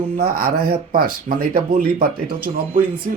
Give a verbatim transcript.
না আড়াই হাত পাশ, মানে এটা বলি বাট এটা হচ্ছে নব্বই ইঞ্চি